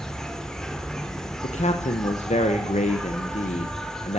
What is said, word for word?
The captain was very grave indeed, and